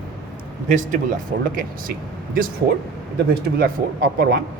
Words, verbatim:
vestibular fold. Okay, see this fold, the vestibular fold, upper one,